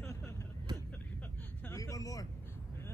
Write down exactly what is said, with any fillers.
We need one more.